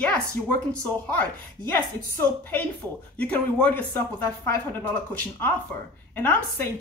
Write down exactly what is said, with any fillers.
Yes, you're working so hard. Yes, it's so painful. You can reward yourself with that five hundred dollar coaching offer. And I'm saying